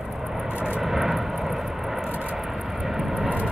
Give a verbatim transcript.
(no speech)